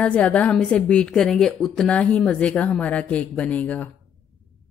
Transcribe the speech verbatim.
जितना ज़्यादा हम इसे बीट करेंगे उतना ही मज़े का हमारा केक बनेगा।